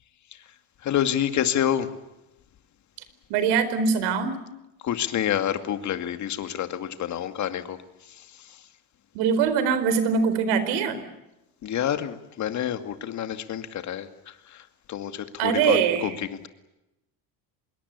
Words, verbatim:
Hello जी, कैसे हो? बढ़िया। तुम सुनाओ। कुछ नहीं यार, भूख लग रही थी, सोच रहा था कुछ बनाऊं खाने को। बिल्कुल बनाओ। वैसे तुम्हें कुकिंग आती है? यार, मैंने होटल मैनेजमेंट करा है, तो मुझे थोड़ी अरे, बहुत कुकिंग।